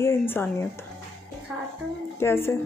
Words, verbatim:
ये इंसानियत कैसे